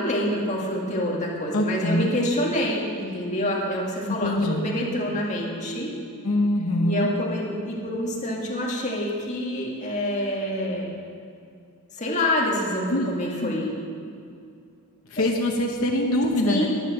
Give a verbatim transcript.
lembro qual foi o teor da coisa, mas eu me Ok. questionei, entendeu? É o que você falou, aquilo Entendi. penetrou na mente, e eu Uhum. come e por um instante eu achei que, eh, sei lá, a decisão que eu tomei foi Fez vocês terem dúvida, né? sim.